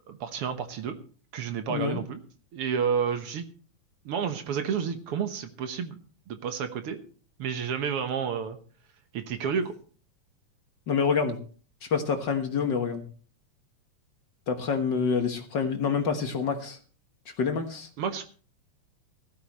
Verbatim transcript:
partie un, partie deux, que je n'ai pas regardé non Ouais. plus. Et euh, je me suis dit, non, je me suis posé la question, je me suis dit, comment c'est possible de passer à côté? Mais j'ai jamais vraiment euh, été curieux, quoi. Non, mais regarde. Je sais pas si t'as Prime Vidéo, mais regarde. Ta Prime, euh, elle est sur Prime. Non, même pas, c'est sur Max. Tu connais Max? Max,